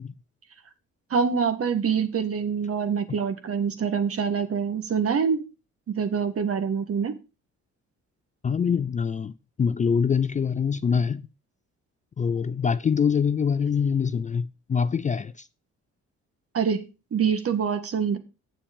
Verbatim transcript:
हम वहां पर बीर बिलिंग और मैक्लोडगंज धर्मशाला गए, सुना है जगह के बारे में तुमने? हाँ, मैंने अ, मकलोडगंज के बारे में सुना है, और बाकी दो जगह के बारे में मैंने सुना है। वहाँ पे क्या है? अरे बीर तो बहुत सुंदर